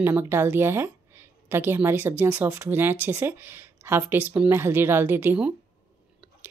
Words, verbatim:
नमक डाल दिया है ताकि हमारी सब्जियां सॉफ्ट हो जाएं अच्छे से। हाफ़ टी स्पून मैं हल्दी डाल देती हूँ।